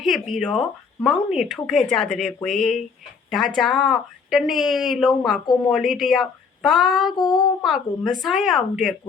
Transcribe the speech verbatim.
ဟစ်ပြီးတော့မောင်းနေထုတ်ခဲ့ကြတဲ့ကွယ်ဒါကြောင့်တနေ့လုံးမှာကိုမော်လေးတယောက်ဘာကိုမှကိုမစားရဘူးတဲ့